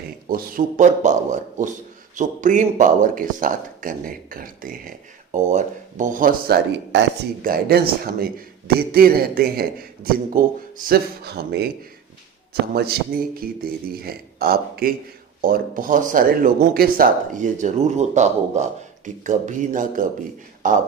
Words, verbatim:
हैं, उस super power, उस सुप्रीम पावर के साथ कनेक्ट करते हैं और बहुत सारी ऐसी गाइडेंस हमें देते रहते हैं जिनको सिर्फ हमें समझने की देरी है। आपके और बहुत सारे लोगों के साथ ये ज़रूर होता होगा कि कभी ना कभी आप